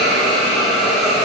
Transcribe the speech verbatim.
(no speech)